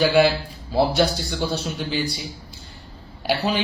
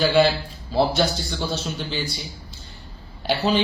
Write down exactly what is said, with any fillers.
জায়গায় মব জাস্টিসের কথা শুনতে পেয়েছি। এখন